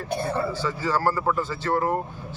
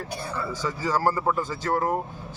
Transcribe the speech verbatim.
ಸಂಬಂಧಪಟ್ಟ ಸಚಿವರು